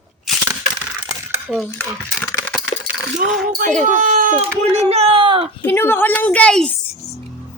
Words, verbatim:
Oh. Loko kayo! Kunin na! Kinuha ko lang guys!